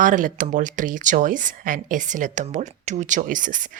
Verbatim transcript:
ആറിലെത്തുമ്പോൾ three choice and എസ്സിലെത്തുമ്പോൾ to choices.